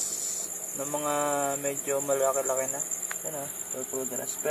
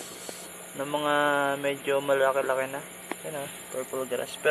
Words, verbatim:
ng mga medyo malaki-laki na. Yan o, purple grass.